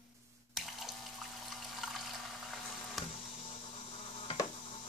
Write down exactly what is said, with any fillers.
(no speech)